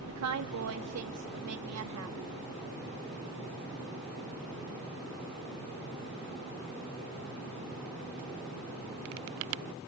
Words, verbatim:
Kind boy things make me unhappy.